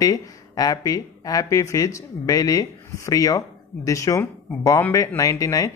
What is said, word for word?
tea, Appy, Appy Fizz, Bailey, ఫ్రియో, దిశూమ్, Bombay ninety nine,